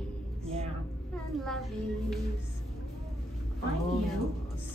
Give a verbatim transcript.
Yeah. And lovies. Oh. On you.